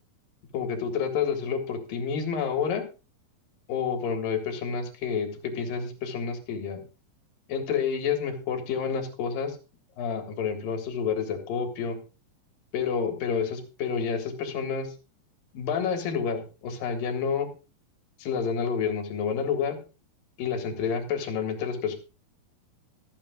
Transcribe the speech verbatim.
Como que tú tratas de hacerlo por ti misma ahora, o por ejemplo, hay personas que, ¿tú qué piensas de esas personas que ya entre ellas mejor llevan las cosas a, por ejemplo, a estos lugares de acopio, pero, pero esas, pero ya esas personas van a ese lugar, o sea, ya no se las dan al gobierno, sino van al lugar y las entregan personalmente a las personas